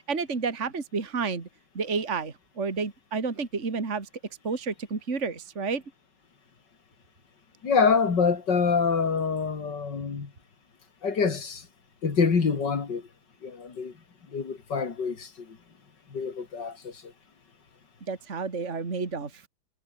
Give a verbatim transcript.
anything that happens behind the A I, or they I don't think they even have exposure to computers, right? Yeah, but um I guess if they really want it, you know, they they would find ways to be able to access it. That's how they are made of.